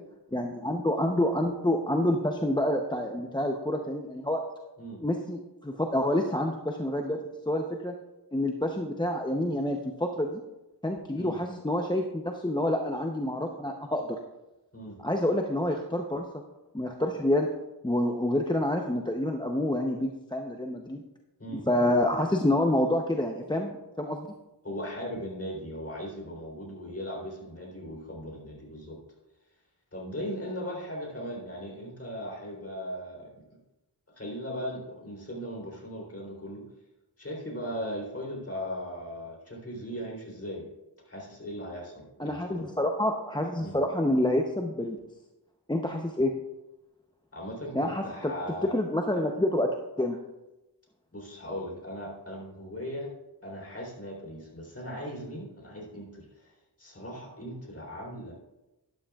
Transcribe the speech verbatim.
يعني عنده عنده عنده عنده الباشن بقى بتاع بتاع الكوره تاني. يعني هو مم. ميسي في الفتره هو لسه عنده باشن لغايه دلوقتي، بس هو الفكره ان الباشن بتاع يمين يامال في الفتره دي كان كبير، مم. وحاسس ان هو شايف من نفسه اللي هو لا انا عندي مهارات وانا هقدر. مم. عايز اقول لك ان هو يختار بارسا وما يختارش ريال، وغير كده انا عارف ان تقريبا ابوه يعني بيج فان لريال مدريد، مم. فحاسس ان هو الموضوع كده يعني. فاهم فاهم قصدي؟ هو حابب النادي، هو عايز يبقى موجود ويلعب باسم النادي ويكبر النادي بالظبط. طب ده ينقلنا بقى لحاجة كمان، يعني انت هيبقى، خلينا بقى نسيبنا من برشلونة والكلام ده كله، شايف يبقى الفاينل بتاع الشامبيونز ليج هيمشي ازاي؟ حاسس ايه اللي هيحصل انا حاسس انتر؟ الصراحه حاسس مم. الصراحه ان اللي هيكسب باريس. انت حاسس ايه؟ عامة يعني كنت حاسس ح... تفتكر مثلا النتيجه تبقى كام؟ بص هقول لك، انا انا من جوايا انا حاسس ان هي باريس، بس انا عايز مين؟ انا عايز انتر. الصراحة انتر عاملة